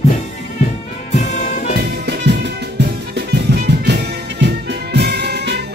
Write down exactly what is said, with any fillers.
(no speech)